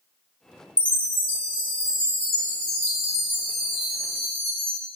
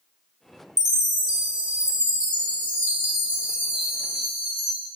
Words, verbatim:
(no speech)